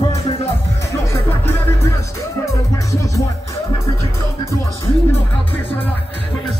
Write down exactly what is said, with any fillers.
Birmingham, no step back in any place. When the West was one, when we kicked down the doors, you know how this I like. When